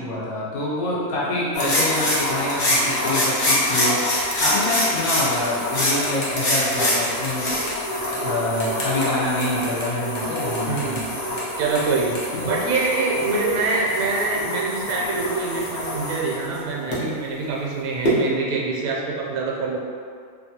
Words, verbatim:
हुआ था, तो वो काफ़ी ऐसे मैंने किसी कोई बच्ची थी, आपने शायद सुना होगा कोई लाइक ऐसा लिखा था कि अ, अभी गाना नहीं निकल रहा है मुझे। चलो कोई नहीं। बट ये है कि मुझे मैं मैं मैं जिस टाइम पे लोगों ने इंग्लिश सॉन्ग मुझे देखा ना, मैं मैं भी मैंने भी काफ़ी सुने हैं। मैं देखिए इग्लेसियास को काफ़ी ज़्यादा फॉलो